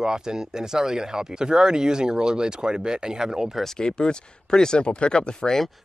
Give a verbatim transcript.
often, then it's not really going to help you. So if you're already using your rollerblades quite a bit and you have an old pair of skate boots, pretty simple. Pick up the frame,